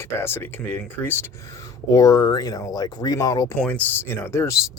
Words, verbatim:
capacity can be increased, or, you know, like remodel points. You know, there's